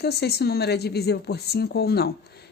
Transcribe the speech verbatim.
que eu sei se o número é divisível por cinco ou não.